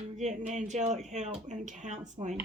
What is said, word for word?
You're getting angelic help and counseling.